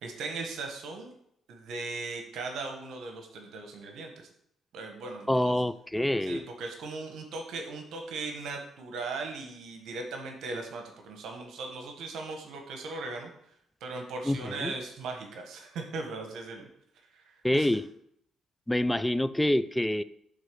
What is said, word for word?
Está en el sazón de cada uno de los, de los ingredientes. Eh, bueno, los, Ok. sí, porque es como un, un toque, un toque natural y directamente de las matas, porque nos usamos- nosotros utilizamos lo que es el orégano, pero en Ujú. porciones mágicas, por así decirlo. Hey, me imagino que, que